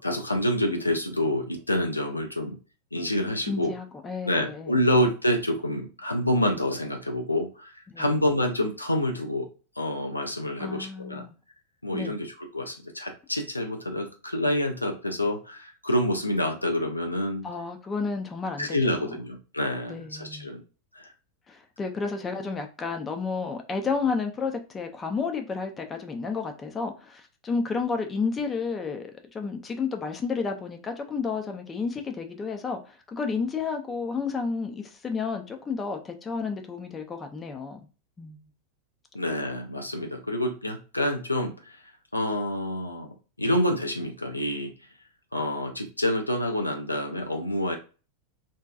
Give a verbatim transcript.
다소 감정적이 될 수도 있다는 점을 좀 인식을 하시고 인지하고 네 예예. 올라올 때 쪼끔 한 번만 더 생각해 보고 한 네. 번만 좀 텀을 두고 어 말씀을 해 아. 보시거나 뭐 이런 네. 게 좋을 것 같습니다. 자칫 잘못하다가 클라이언트 앞에서 그런 모습이 나왔다 그러면은 아 그거는 정말 안 큰일 되죠. 나거든요. 네 네. 사실은. 네. 네 그래서 제가 좀 약간 너무 애정하는 프로젝트에 과몰입을 할 때가 좀 있는 것 같아서 좀 그런 거를 인지를 좀 지금 또 말씀드리다 보니까 쪼끔 더 좀 이렇게 인식이 되기도 해서 그걸 인지하고 항상 있으면 쪼끔 더 대처하는 데 도움이 될 것 같네요. 음. 네 맞습니다. 그리고 약간 좀 어 이런 건 되십니까? 이 어 직장을 떠나고 난 다음에 업무할